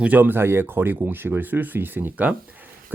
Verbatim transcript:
두 점 사이의 거리 공식을 쓸 수 있으니까.